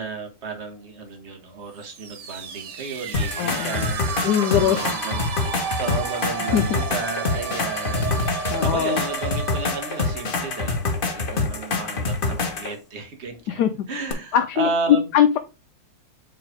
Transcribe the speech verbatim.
Ah, parang yung ano niyo 'no, oras niyo nag-bonding kayo, libre siya. Libre. Oo, mag-inom ka, ganyan. Ako Oo. yan, nabanggit ko lang kanina simple lang, talagang umaangat ng kuryente, ganyan. Actually, Um, unfor